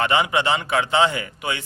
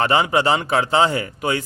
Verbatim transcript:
आदान प्रदान करता है तो इस